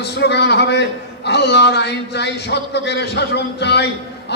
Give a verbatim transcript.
Slogan হবে আল্লাহর আইন চাই, সত্যকের শাসন চাই।